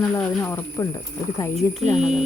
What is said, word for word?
എന്നുള്ളത് അതിന് ഉറപ്പുണ്ട്. ഒരു ധൈര്യത്തിലാണ്.